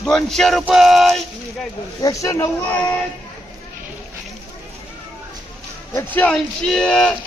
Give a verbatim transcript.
दोनशे रुपये, एकशे नव्वद, एकशे ऐंशी.